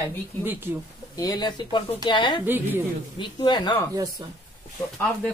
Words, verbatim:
We Q D Q A L S equal to क्या है D Q we Q है ना। Yes sir. तो अब देखो